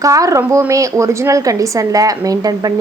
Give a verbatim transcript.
car ரொம்பவுமே original கண்டிஷனில் maintain பண்ணி